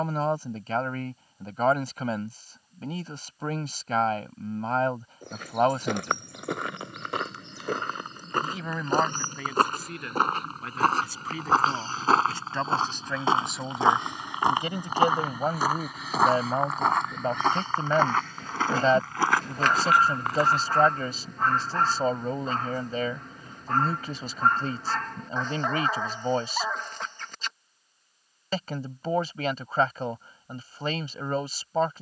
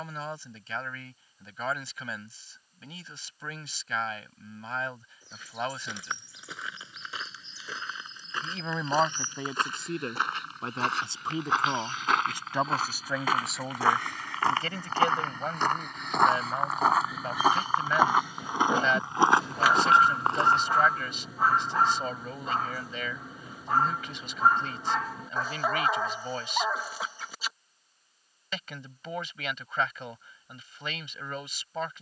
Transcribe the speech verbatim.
Promenades in the gallery and the gardens commence, beneath a spring sky, mild and flower-scented. He even remarked that they had succeeded by that esprit de corps, which doubles the strength of a soldier, in getting together in one group the amount of about fifty men, and that, with the exception of a dozen stragglers whom he still saw rolling here and there, the nucleus was complete, and within reach of his voice. For a second the boards began to crackle, and the flames arose sparkling